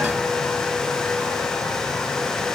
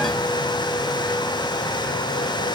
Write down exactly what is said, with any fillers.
(no speech)